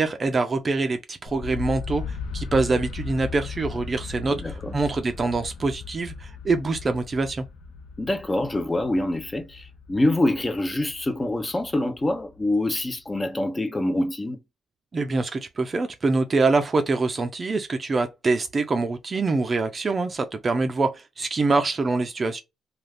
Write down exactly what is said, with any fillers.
aide à repérer les petits progrès mentaux qui passent d'habitude inaperçus. Relire ces notes D'accord. montre des tendances positives et booste la motivation. D'accord, je vois, oui, en effet. Mieux vaut écrire juste ce qu'on ressent, selon toi, ou aussi ce qu'on a tenté comme routine? Eh bien, ce que tu peux faire, tu peux noter à la fois tes ressentis et ce que tu as testé comme routine ou réaction, hein. Ça te permet de voir ce qui marche selon les situations.